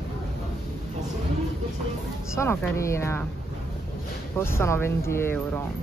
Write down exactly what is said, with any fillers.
Sono carine, costano venti euro.